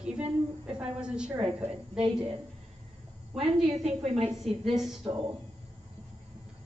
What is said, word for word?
Even if I wasn't sure I could, they did. When do you think we might see this stole?